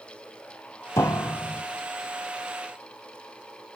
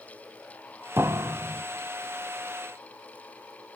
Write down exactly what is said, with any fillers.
(no speech)